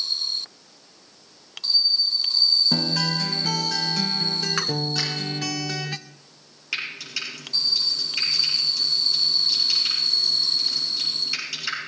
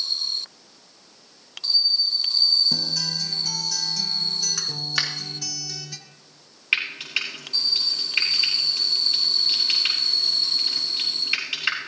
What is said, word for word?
(no speech)